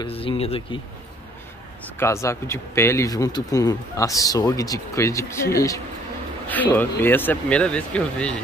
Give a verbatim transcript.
Coisinhas aqui. Os casacos de pele junto com açougue de coisa de queijo. Pô, essa é a primeira vez que eu vejo.